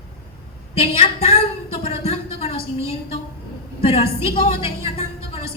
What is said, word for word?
Tenía tanto, pero tanto conocimiento, pero así como tenía tanto